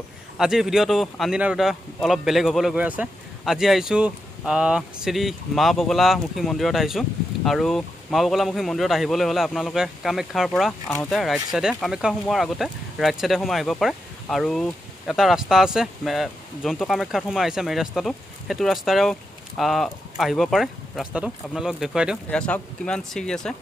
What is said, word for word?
আজি ভিডিওটো আনদিনাৰ এটা অলপ বেলেগ হ'বলৈ গৈ আছে। আজি আহিছো শ্ৰী মা বগলামুখী মন্দিৰত আহিছো আৰু মা বগলামুখী মন্দিৰত আহিবলৈ হ'লে আপোনালোকে কামাখ্যাৰ পৰা আহোতে ৰাইট সাইডে কামাখ্যা সোমোৱাৰ আগতে ৰাইট সাইডে সোমাই আহিব পাৰে আৰু এটা ৰাস্তা আছে যোনটো কামাখ্যাত সোমাই আহিছে মেইন ৰাস্তাটো সেইটো ৰাস্তাৰেও আহিব পাৰে। ৰাস্তাটো আপোনালোক দেখুৱাই দিওঁ। এয়া চাওক কিমান চিৰি আছে।